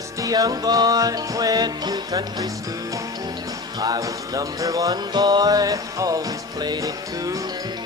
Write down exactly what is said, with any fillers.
Just a young boy went to country school. I was number one boy, always played it cool.